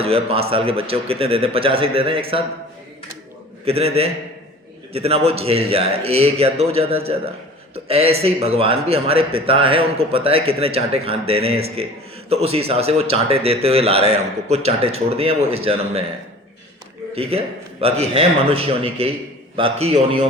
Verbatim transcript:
जो है पाँच साल के बच्चे को कितने दे दें? पचास एक दे दें एक साथ? कितने दें? जितना वो झेल जाए, एक या दो ज़्यादा से ज़्यादा। तो ऐसे ही भगवान भी हमारे पिता हैं, उनको पता है कितने चांटे खान देने हैं इसके, तो उसी हिसाब से वो चांटे देते हुए ला रहे हैं हमको। कुछ चांटे छोड़ दिए वो इस जन्म में हैं, ठीक है, बाकी हैं मनुष्य योनि के ही, बाकी योनियों